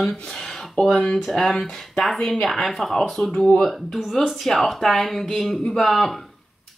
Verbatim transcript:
Und ähm, da sehen wir einfach auch so, du, du wirst hier auch dein Gegenüber